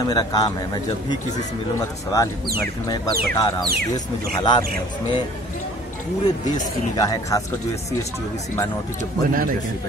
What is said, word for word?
मेरा काम है, मैं जब भी किसी से मिलूंगा तो सवाल ही पूछूंगा। लेकिन मैं एक बात बता रहा हूँ, देश में जो हालात हैं उसमें पूरे देश की निगाह है, खासकर जो S C S T O B C minority के